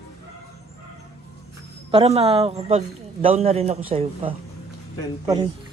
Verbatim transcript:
Para makapag-down na rin ako sa'yo pa. ten Parang,